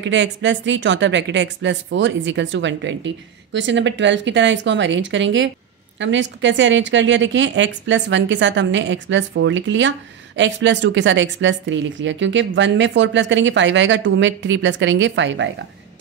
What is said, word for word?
Bracket है x plus three, चौथा bracket है x plus four is equals to one twenty. Question number twelve की तरह इसको हम अरेंज करेंगे। हमने इसको कैसे अरेंज कर लिया, देखिए एक्स प्लस वन के साथ हमने एक्स प्लस फोर लिख लिया, एक्स प्लस टू के साथ एक्स प्लस थ्री लिख लिया, क्योंकि वन में फोर प्लस करेंगे फाइव आएगा, टू में थ्री प्लस करेंगे फाइव आएगा।